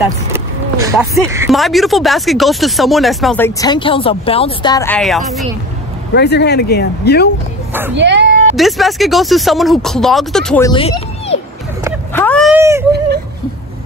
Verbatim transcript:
That's that's it. My beautiful basket goes to someone that smells like ten cans of bounce that ass. I mean. Raise your hand again. You? Yeah. This basket goes to someone who clogs the toilet. Hi.